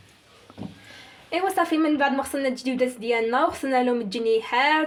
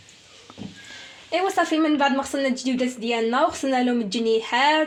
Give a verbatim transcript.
ايوا صافي من بعد ما غسلنا الجدودات ديالنا وغسلنا لهم الجنيحات